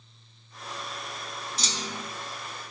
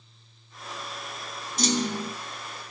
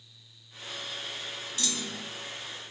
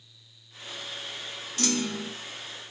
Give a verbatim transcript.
(no speech)